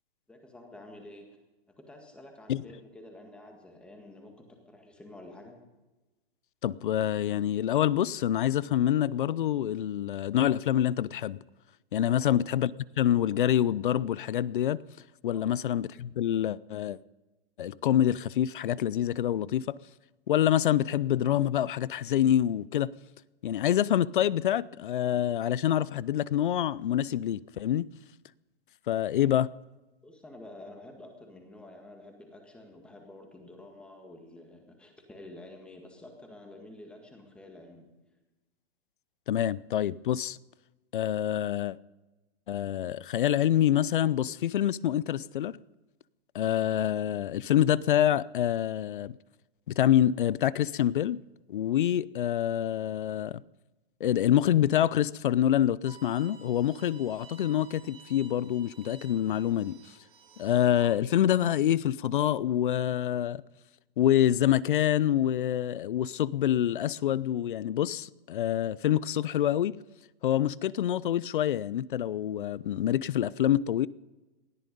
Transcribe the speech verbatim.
ازيك يا صاحبي عامل ايه؟ انا كنت عايز اسألك عن فيلم كده لاني قاعد زهقان، ممكن تقترح لي فيلم ولا حاجة؟ طب آه، يعني الأول بص أنا عايز أفهم منك برضو ال- نوع الأفلام اللي أنت بتحبه. يعني مثلا بتحب الأكشن والجري والضرب والحاجات دي، ولا اه. مثلا بتحب ال- آه، الكوميدي الخفيف، حاجات لذيذة كده ولطيفة، ولا مثلا بتحب دراما بقى وحاجات حزيني وكده؟ يعني عايز أفهم التايب بتاعك آه، علشان أعرف أحدد لك نوع مناسب ليك، فاهمني؟ فإيه بقى؟ بص انا ب- انا بحب اكتر من نوع، يعني انا بحب الاكشن وبحب برضه الدراما والخيال العلمي، بس اكتر انا بميل للاكشن والخيال العلمي. تمام، طيب بص. آه آه خيال علمي مثلا، بص في فيلم اسمه انترستيلر. آه الفيلم ده بتاع آه بتاع مين؟ آه بتاع كريستيان بيل، و آه المخرج بتاعه كريستوفر نولان. لو تسمع عنه، هو مخرج واعتقد ان هو كاتب فيه برضه، مش متأكد من المعلومة دي. آه الفيلم ده بقى ايه؟ في الفضاء و والزمكان و... والثقب الاسود. ويعني بص، آه فيلم قصته حلوه قوي. هو مشكلته ان هو طويل شويه، يعني انت لو آه، مالكش في الافلام الطويله